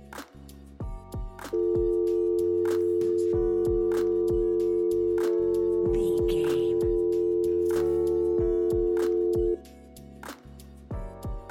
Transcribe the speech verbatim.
(no speech)